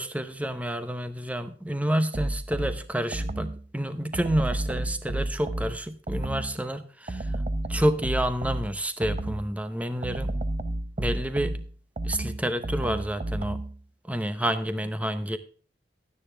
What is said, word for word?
göstereceğim, yardım edeceğim. Üniversitenin siteleri karışık bak. Bütün üniversitelerin siteleri çok karışık. Bu üniversiteler çok iyi anlamıyor site yapımından. Menülerin belli bir literatür var zaten o. Hani hangi menü hangi